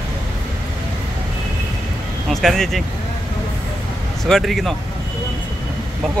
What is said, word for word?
നമസ്കാരം ചേച്ചി, സുഖമായിട്ടിരിക്കുന്നോ?